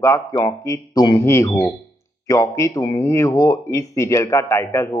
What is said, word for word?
क्योंकि तुम ही हो। क्योंकि तुम ही हो इस सीरियल का टाइटल हो